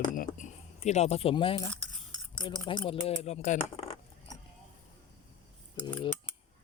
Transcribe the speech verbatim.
ที่เราผสมมานะเทลงไปหมดเลยรวมกันปึ๊บ